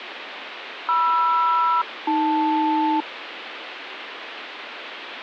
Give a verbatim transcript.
(no speech)